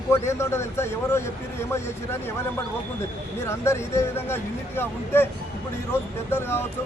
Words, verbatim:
ఇంకోటి ఏంటంటే తెలుసా, ఎవరో చెప్పారు ఏమో చేసిరని ఎవరెంబడి పోకుండా మీరు అందరు ఇదే విధంగా యూనిట్గా ఉంటే ఇప్పుడు ఈరోజు పెద్దలు కావచ్చు